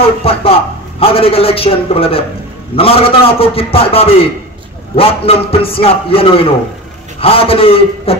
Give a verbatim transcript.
Pat ba haga ni election ke beladep namar kata aku kipai babi wat nom pensngap yeno ino haga ni